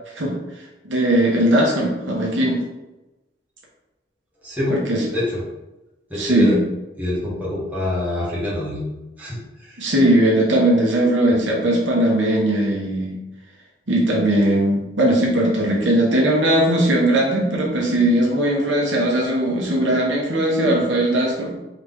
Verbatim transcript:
De el Dasein, o de King, Sí, pues, porque de hecho, de hecho, y del, sí, y del tumpa tumpa africano, digo. sí, viene también de esa influencia pues panameña y, y también, bueno, sí, puertorriqueña. Tiene una fusión grande, pero pues sí es muy influenciado, o sea, su, su gran influenciador fue el dancehall.